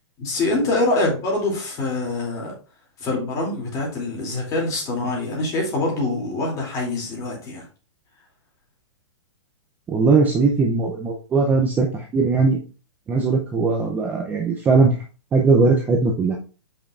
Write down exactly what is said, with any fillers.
بس انت ايه رأيك برضو في في البرامج بتاعت الذكاء الاصطناعي؟ انا شايفها برضو واخدة حيز دلوقتي يعني. والله يا صديقي، المو- الموضوع ده بالذات تحديدا يعني، انا عايز اقول لك هو بقى يعني فعلا حاجه غيرت حياتنا كلها.